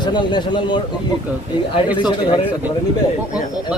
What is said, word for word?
national national